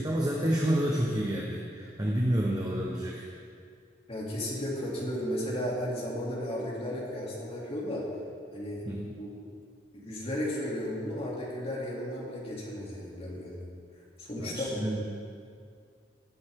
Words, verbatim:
Ama zaten şu anda da çok iyi bir yerde. Hani bilmiyorum ne olacak. Yani kesinlikle katılıyorum. Mesela hani zamanında bir Arda Güler'le kıyaslama yapıyor da hani Hı hı. bu üzülerek söylüyorum bunu, Arda Güler yanından bile geçemez yani Premier Lig'de. Ya Sonuçta şimdi